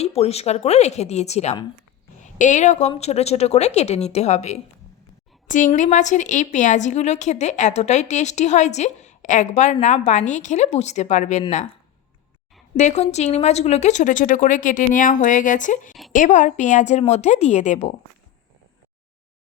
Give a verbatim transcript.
পরিষ্কার করে রেখে দিয়েছিলাম। এই রকম ছোট ছোট করে কেটে নিতে হবে। চিংড়ি মাছের এই পেঁয়াজিগুলো খেতে এতটাই টেস্টি হয় যে একবার না বানিয়ে খেলে বুঝতে পারবেন না। দেখুন চিংড়ি মাছগুলোকে ছোট ছোট করে কেটে নেওয়া হয়ে গেছে। এবার পেঁয়াজের মধ্যে দিয়ে দেব।